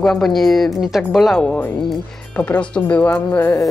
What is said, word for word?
Bo nie, mi tak bolało i po prostu byłam